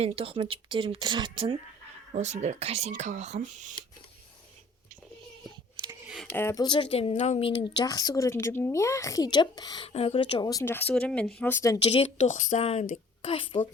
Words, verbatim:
Энэ тухмаж битэр мэдрэтэн уусан дээр картинка байгаа. Бұл жерде мынау менің жақсы көретін жүбім яхи жүп. Короче, осын жақсы көрем мен. Осыдан жүрек тоқсан деп кайф болды.